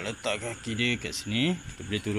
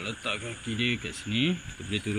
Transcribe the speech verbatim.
Letak kaki dia kat sini, kita boleh turun.